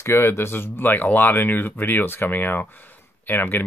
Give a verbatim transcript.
good. This is like a lot of new videos coming out, and I'm gonna